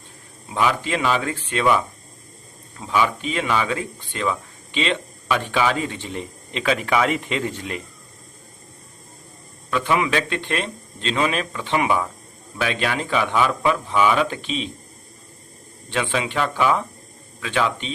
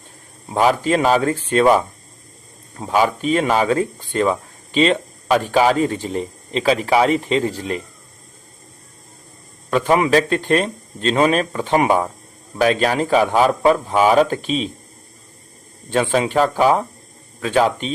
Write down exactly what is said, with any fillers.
भारतीय नागरिक सेवा भारतीय नागरिक सेवा के अधिकारी रिजले, एक अधिकारी थे रिजले। प्रथम व्यक्ति थे जिन्होंने प्रथम बार वैज्ञानिक आधार पर भारत की जनसंख्या का प्रजातीय